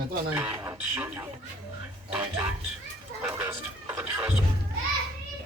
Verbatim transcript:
Ito na. Contact. August thirty-first.